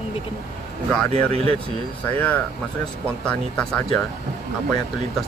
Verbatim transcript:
Bikin nggak ada yang relate sih, saya maksudnya spontanitas aja, apa yang terlintas